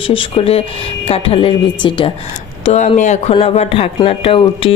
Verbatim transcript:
বিশেষ করে কাঁঠালের বিচিটা। তো আমি এখন আবার ঢাকনাটা উঠিয়ে